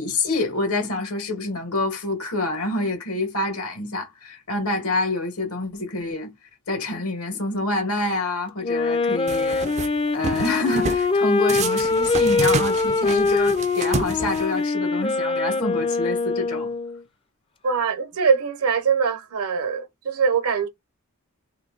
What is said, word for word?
体系，我在想说是不是能够复刻，然后也可以发展一下，让大家有一些东西可以在城里面送送外卖啊，或者可以呃通过什么书信，然后提前一周点好下周要吃的东西，然后给他送过去，类似这种。哇，这个听起来真的很，就是我感觉